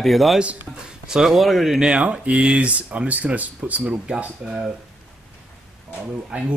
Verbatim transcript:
Happy with those? So what I'm going to do now is I'm just going to put some little, gus, uh, oh, little angle